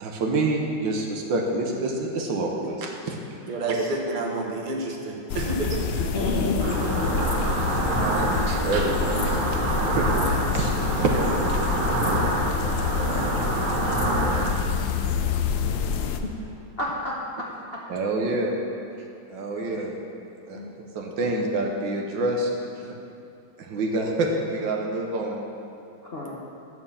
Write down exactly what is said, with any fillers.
For me, just respectfully, it's, it's, it's a long list. Yeah, that's it. Now gonna be interesting. Hell yeah. Hell yeah. Some things gotta be addressed. We got we gotta move on.